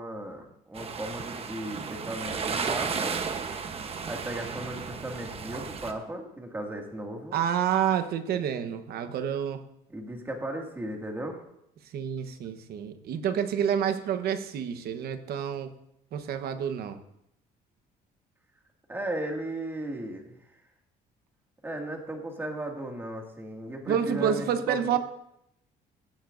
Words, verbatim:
uma forma de pensamento. Aí pega a forma de pensamento de outro Papa, que no caso é esse novo. Ah, tô entendendo. Agora eu... E diz que é parecido, entendeu? Sim, sim, sim. Então quer dizer que ele é mais progressista, ele não é tão conservador, não. É, ele... É, não é tão conservador não, assim. E eu Vamos prefiro supor, se realmente fosse pra ele votar.